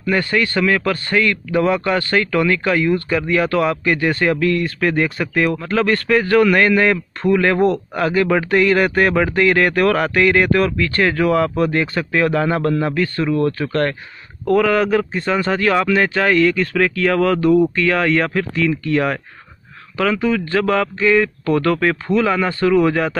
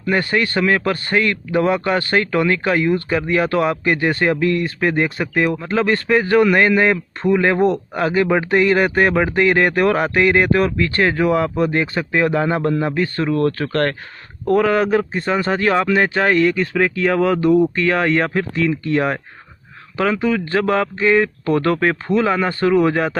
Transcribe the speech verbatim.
आपने सही समय पर सही दवा का सही टॉनिक का यूज कर दिया तो आपके जैसे अभी इस पे देख सकते हो, मतलब इस पे जो नए नए फूल है वो आगे बढ़ते ही रहते हैं बढ़ते ही रहते हैं और आते ही रहते हैं, और पीछे जो आप देख सकते हो दाना बनना भी शुरू हो चुका है। और अगर किसान साथियों आपने चाहे एक स्प्रे किया हुआ, दो किया या फिर तीन किया है, परंतु जब आपके पौधों पे फूल आना शुरू हो जाता है